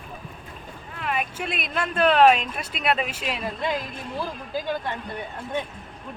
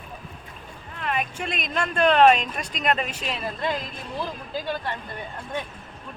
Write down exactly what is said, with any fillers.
Actually ಇನ್ನೊಂದು interesting ಆದ ವಿಷಯ ಏನಂದರೆ ಇಲ್ಲಿ ಮೂರು ಗುಡ್ಡೆಗಳು ಕಾಣ್ತವೆ. ಅಂದರೆ